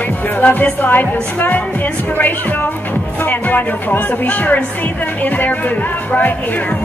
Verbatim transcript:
Love this live. It was fun, inspirational, and wonderful. So be sure and see them in their booth right here.